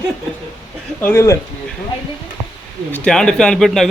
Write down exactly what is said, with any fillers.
ಹೌದಿಲ್ಲ stand fan ಬಿಟ್ಟು ನಾವು